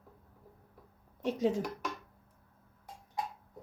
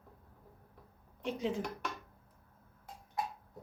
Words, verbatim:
ekledim.